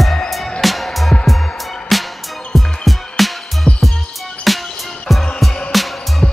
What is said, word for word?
(no speech)